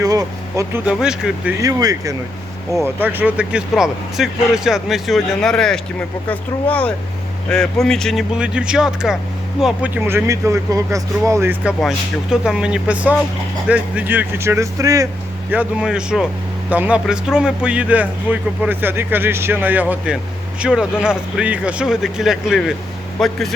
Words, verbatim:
його оттуда вишкребти і викинуть. О, так що такі справи. Цих поросят ми сьогодні нарешті ми покастрували. Е, помічені були дівчатка, ну а потім вже мітили, кого кастрували із кабанчиків. Хто там мені писав, десь недільки через три, я думаю, що там на Пристроми поїде двойко поросят і, каже, ще на Яготин. Вчора до нас приїхав, що ви такі лякливі? Батько